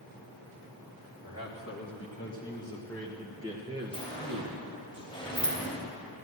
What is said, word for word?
Perhaps that was because he was afraid he'd get his too.